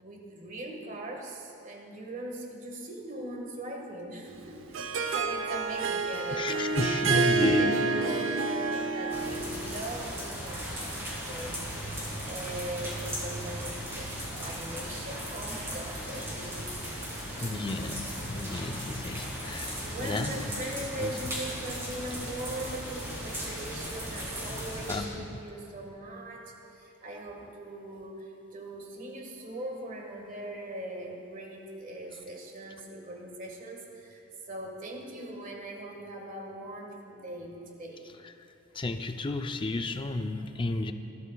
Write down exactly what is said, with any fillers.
with real cars and you don't see, you see no one's driving. So it's amazing. Yeah, the, the people there that lives there, it's great. Uh, the environment is amazing. Oh my god, I really. Yes, yes, yes, yes. When was the That first time you was went to Singapore? Expedition as always. Thank you so much. I hope to to see you soon for another uh, great uh, sessions, recording sessions. So thank you, and I hope you have a wonderful day today. thank you too. See you soon. Enjoy.